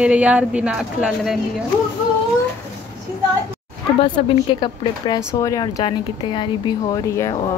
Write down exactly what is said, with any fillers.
मेरे यार बिना अख लाल रही है। तो बस अब इनके कपड़े प्रेस हो रहे हैं और जाने की तैयारी भी हो रही है। और